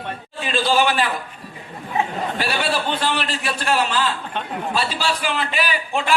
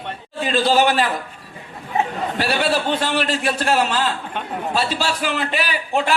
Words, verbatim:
దొంగ పెద్ద పెద్ద భూస్వాములు తెలుసు కదమ్మా. ప్రతిపక్షం అంటే